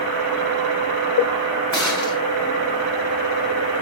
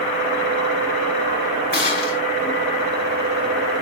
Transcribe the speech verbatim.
(no speech)